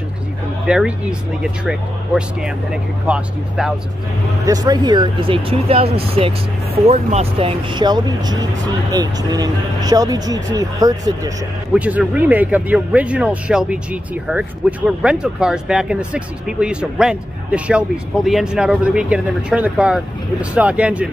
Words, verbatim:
because you can very easily get tricked or scammed, and it could cost you thousands. This right here is a two thousand six Ford Mustang Shelby G T H, meaning Shelby G T Hertz Edition, which is a remake of the original Shelby G T Hertz, which were rental cars back in the sixties. People used to rent the Shelbys, pull the engine out over the weekend, and then return the car with the stock engine.